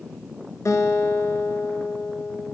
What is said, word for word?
(no speech)